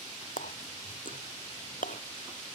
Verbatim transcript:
(no speech)